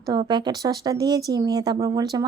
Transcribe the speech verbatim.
তো প্যাকেট সসটা দিয়েছি, মেয়ে তারপর বলছে মা